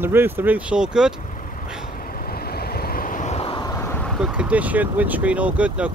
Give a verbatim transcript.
The roof, the roof's all good. Good condition, windscreen all good, no